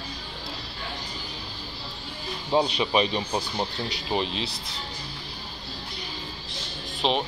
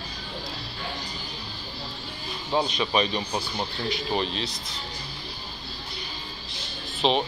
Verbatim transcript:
Дальше пойдем посмотрим, что есть. Со